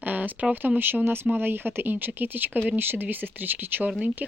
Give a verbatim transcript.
Справа в тому, що у нас мала їхати інша кіточка, вірніше дві сестрички чорненьких.